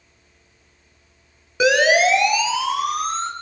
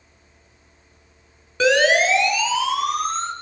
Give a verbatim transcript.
(no speech)